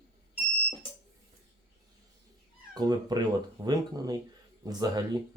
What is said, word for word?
Коли привод вимкнений, взагалі